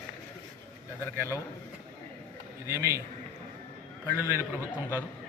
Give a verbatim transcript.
ఎదరికెళ్ళవు. ఇదేమీ కళ్ళు లేని ప్రభుత్వం కాదు.